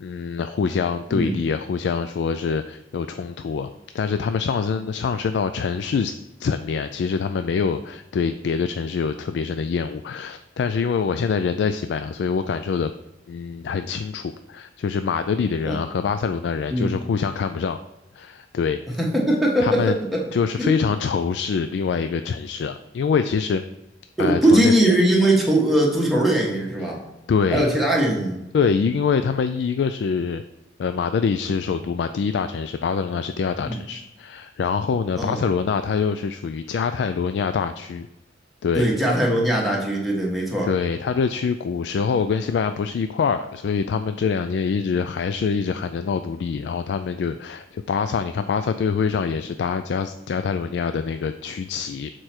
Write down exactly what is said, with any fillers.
嗯，互相对嗯，立啊，互相说是有冲突啊。但是他们上升上升到城市层面，其实他们没有对别的城市有特别深的厌恶。但是因为我现在人在西班牙，所以我感受的嗯很清楚，就是马德里的人啊和巴塞罗那人就是互嗯，相看不上，对，他们就是非常仇视另外一个城市啊。因为其实，呃，不仅从一个仅是因为球呃足球的原因是吧？还有其对他原因。对，因为他们一个是呃马德里是首都嘛，第一大城市，巴塞罗那是第二大城市。然后呢，巴塞罗哦，那它又是属于加泰罗尼亚大区，对，对加泰罗尼亚大区，对对，没错儿。对，它这区古时候跟西班牙不是一块儿，所以他们这两年一直还是一直喊着闹独立。然后他们就就巴萨，你看巴萨队徽上也是搭加加泰罗尼亚的那个区旗，